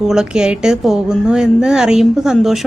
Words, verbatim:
സ്കൂളൊക്കെ ആയിട്ട് പോകുന്നു എന്ന് അറിയുമ്പോൾ സന്തോഷം.